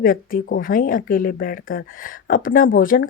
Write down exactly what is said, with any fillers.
व्यक्ति को वहीं अकेले बैठकर अपना भोजन